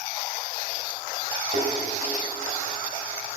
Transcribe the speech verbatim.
(no speech)